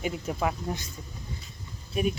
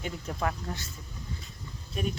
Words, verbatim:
এদিকটা পাট নষ্ট, এদিক